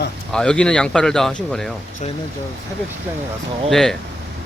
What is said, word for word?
아, 여기는 양파를 다 하신 거네요. 저희는 저 새벽 시장에 가서 네.